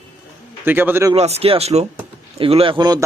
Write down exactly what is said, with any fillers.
তো এই কাপাতিটাগুলো আজকে আসলো, এগুলো এখনও